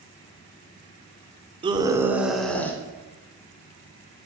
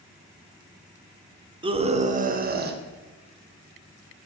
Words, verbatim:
Ugh.